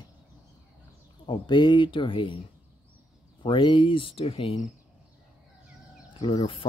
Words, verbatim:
obey to Him, praise to Him, glorify